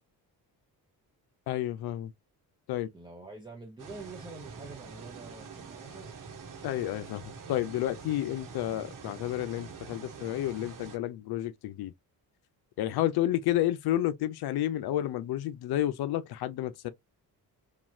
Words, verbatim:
ايوه فاهم. طيب. لو عايز اعمل ديزاين مثلا لحاجه معينه وهكذا. ايوه ايوه فاهم. طيب دلوقتي انت نعتبر ان انت دخلت الثانويه واللي انت جالك بروجكت جديد، يعني حاول تقول لي كده ايه الفلو اللي بتمشي عليه من اول لما البروجكت ده يوصل لك لحد ما تسلم.